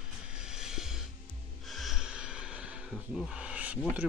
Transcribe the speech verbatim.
Ну, смотрим.